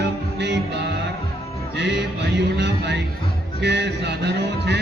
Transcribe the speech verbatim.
ની બહાર જે ભાઈઓના બાઇક કે સાધનો છે